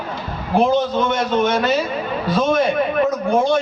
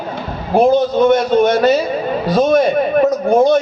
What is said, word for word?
ગોળો જોવે જોવે ને જોવે પણ ગોળો